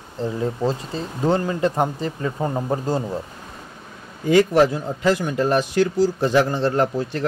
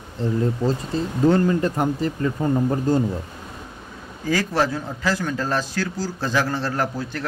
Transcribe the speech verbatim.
Erle पोहोचते. दोन मिनटं थांबते प्लॅटफॉर्म नंबर दोनवर. एक वाजून अठ्ठावीस मिनिटाला शिरपूर कझाकनगरला पोहोचते.